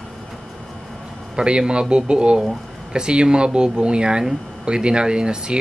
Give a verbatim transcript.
para yung mga bubuo. Kasi yung mga bubong yan, pag di natin na-seal,